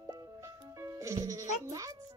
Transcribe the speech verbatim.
Let's